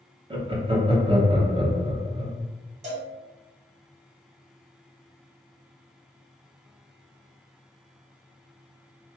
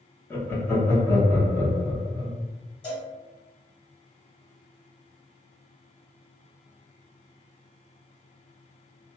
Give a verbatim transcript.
(no speech)